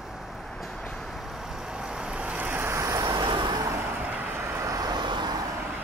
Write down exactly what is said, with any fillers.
(no speech)